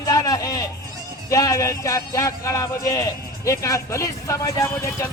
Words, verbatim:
आहे त्यावेळेच्या त्या काळामध्ये एका दलित समाजामध्ये